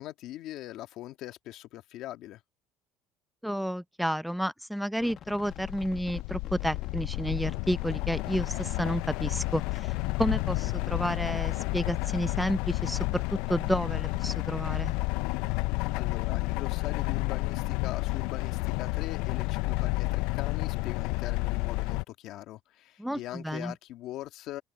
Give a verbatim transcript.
alternativi e la fonte è spesso più affidabile. Tutto chiaro, ma se magari trovo termini troppo tecnici negli articoli che io stessa non capisco, come posso trovare spiegazioni semplici e soprattutto dove le posso trovare? Allora, il glossario di urbanistica su Urbanistica tre e l'enciclopedia Treccani spiegano i termini in modo molto chiaro e Molto anche bene. Archiwords